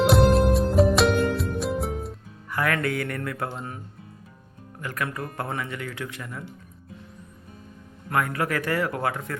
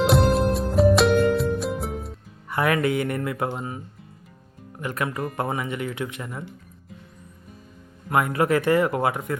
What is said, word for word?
Hi అండి, నేను మీ Pawan. Welcome to Pawan Anjali YouTube channel. మా ఇంట్లోకి అయితే ఒక వాటర్